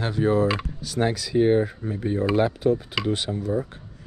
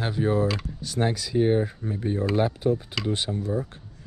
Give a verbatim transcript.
Have your snacks here, maybe your laptop to do some work.